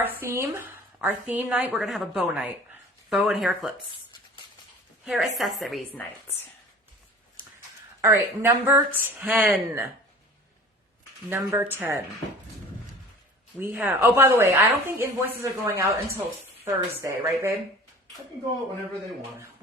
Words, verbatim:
Our theme, our theme night, we're going to have a bow night. Bow and hair clips. Hair accessories night. All right, number ten. Number ten. We have, oh, by the way, I don't think invoices are going out until Thursday, right, babe? I can go out whenever they want.